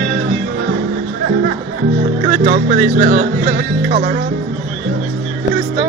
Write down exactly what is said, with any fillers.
Look at the dog with his little, little collar on. Look at this dog.